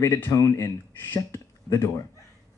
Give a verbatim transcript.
elevated tone and shut the door.